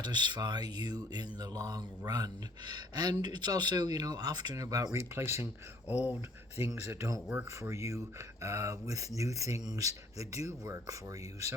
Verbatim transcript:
satisfy you in the long run. And it's also, you know, often about replacing old things that don't work for you uh, with new things that do work for you. So